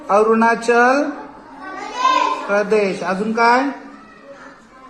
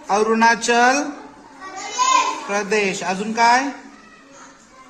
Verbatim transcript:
अरुणाचल प्रदेश. अजून काय?